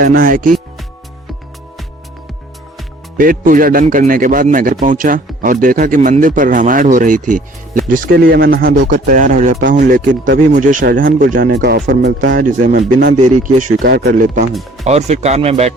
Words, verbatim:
कहना है कि पेट पूजा डन करने के बाद मैं घर पहुंचा और देखा कि मंदिर पर रामायण हो रही थी, जिसके लिए मैं नहा धोकर तैयार हो जाता हूं। लेकिन तभी मुझे शाहजहांपुर जाने का ऑफर मिलता है, जिसे मैं बिना देरी किए स्वीकार कर लेता हूं और फिर कार में बैठ